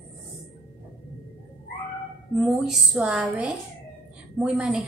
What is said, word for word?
muy suave, muy manejable.